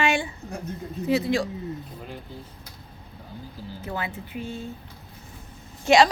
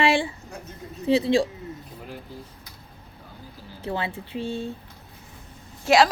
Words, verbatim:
Tunjuk-tunjuk. Okay, one, two, three. Okay,